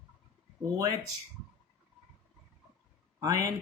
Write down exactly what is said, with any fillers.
OH ion